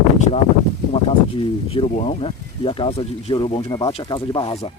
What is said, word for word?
retirada, uma casa de Jeroboão, né? E a casa de Jeroboão de Nebate, a casa de Baasa.